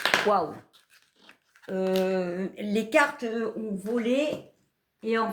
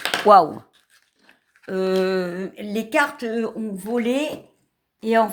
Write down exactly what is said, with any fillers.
Waouh. Euh, les cartes ont volé et en